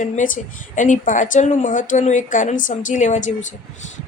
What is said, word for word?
જન્મે છે એની પાછળનું મહત્ત્વનું એક કારણ સમજી લેવા જેવું છે.